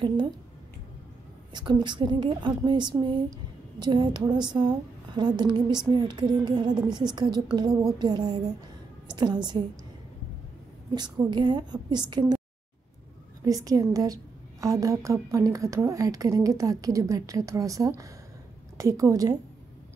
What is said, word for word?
करना है। इसको मिक्स करेंगे। अब मैं इसमें जो है थोड़ा सा हरा धनिया भी इसमें ऐड करेंगे। हरा धनिया से इसका जो कलर है बहुत प्यारा आएगा। इस तरह से मिक्स हो गया है। अब इसके अंदर अब इसके अंदर आधा कप पानी का थोड़ा ऐड करेंगे ताकि जो बैटर है थोड़ा सा थिक हो जाए।